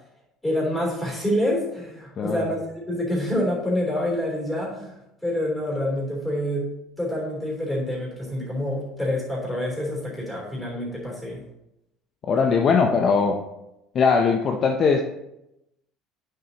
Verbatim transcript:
eran más fáciles. O sea, no Claro. sé, pensé que me iban a poner a bailar y ya, pero no, realmente fue totalmente diferente. Me presenté como tres, cuatro veces hasta que ya finalmente pasé. Órale, bueno, pero mira, lo importante es